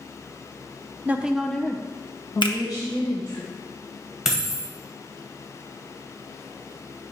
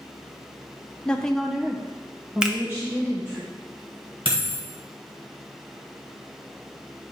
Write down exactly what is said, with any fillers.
Nothing on earth, only a shaded tree.